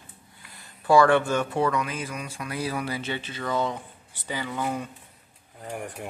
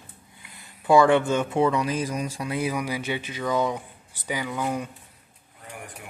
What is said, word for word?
part of the port on these ones. On these ones, the injectors are all standalone. Oh, let's go.